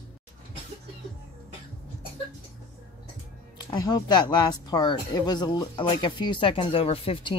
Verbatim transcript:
I hope that last part, it was a, like a few seconds over fifteen